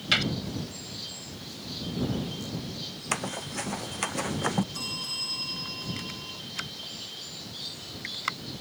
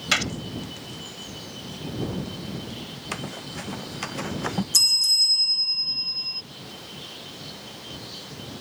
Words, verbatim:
(no speech)